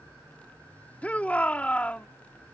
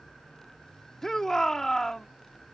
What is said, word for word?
to uh,